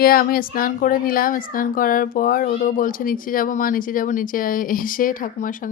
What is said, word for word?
আমি স্নান করে নিলাম। স্নান করার পর ও তো বলছে নিচে যাব মা নিচে যাব, নিচে এসে ঠাকুমার সঙ্গে